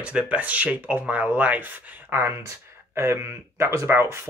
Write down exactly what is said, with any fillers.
to the best shape of my life, and um, that was about